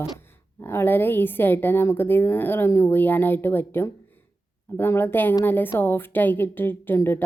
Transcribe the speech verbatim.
വളരെ ഈസി ആയിട്ട് തന്നെ നമുക്കിത് റിമൂവ് ചെയ്യാനായിട്ട് പറ്റും. അപ്പോൾ നമ്മൾ തേങ്ങ നല്ല സോഫ്റ്റായി കിട്ടിയിട്ടുണ്ട് കേട്ടോ.